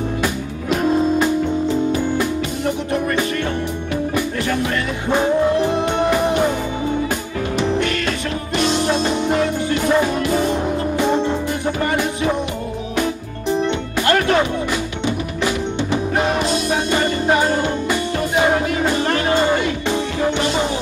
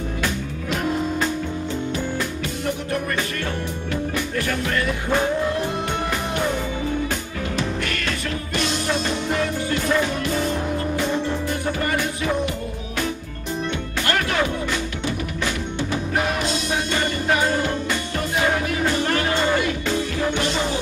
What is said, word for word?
Loco tu vecino, ella me dejó. Y yo vi la potencia y solo desapareció. A ver todos. No, me calentaron, yo te venía en la noche y yo me voy.